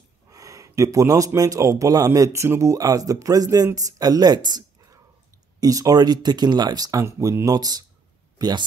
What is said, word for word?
The pronouncement of Bola Ahmed Tinubu as the president-elect is already taking lives and will not be accepted.